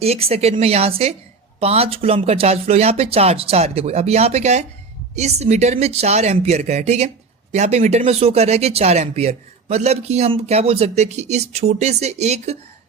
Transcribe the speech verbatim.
एक सेकेंड में यहाँ से पाँच कूलम्ब का चार्ज फ्लो, यहाँ पे चार्ज चार देखो अभी यहाँ पे क्या है, इस मीटर में चार एम्पियर का है, ठीक है। यहाँ पे मीटर में शो कर रहा है कि चार एम्पियर, मतलब कि हम क्या बोल सकते हैं कि इस छोटे से एक